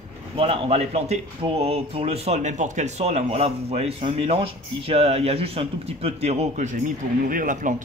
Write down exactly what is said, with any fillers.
Voilà, on va les planter. Pour, pour le sol, n'importe quel sol, hein, voilà, vous voyez, c'est un mélange. Il y, a, il y a juste un tout petit peu de terreau que j'ai mis pour nourrir la plante.